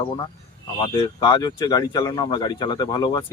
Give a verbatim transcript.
না। আমাদের কাজ হচ্ছে গাড়ি চালানো, আমরা গাড়ি চালাতে ভালোবাসি।